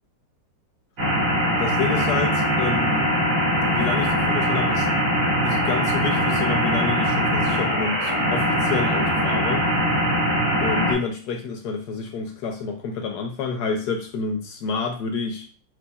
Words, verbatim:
Das Ding ist halt, ähm, wie lange ich den Führerschein habe, ist nicht ganz so wichtig, sondern wie lange ich schon versichert und offiziell Auto fahre. Und dementsprechend ist meine Versicherungsklasse noch komplett am Anfang. Heißt, selbst für einen Smart würde ich